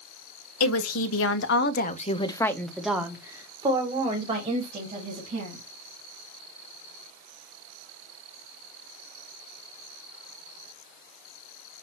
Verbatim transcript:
It was he beyond all doubt who had frightened the dog, forewarned by instinct of his appearance.